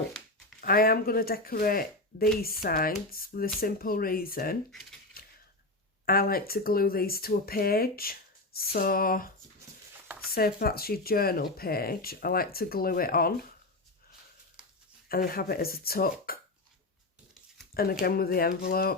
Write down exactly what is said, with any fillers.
I am going to decorate these sides with a simple reason. I like to glue these to a page. So, say if that's your journal page, I like to glue it on and have it as a tuck. And again with the envelope.